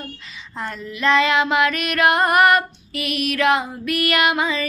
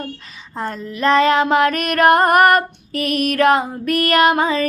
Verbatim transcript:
আল্লাহ আমার রব, এই রবি আমার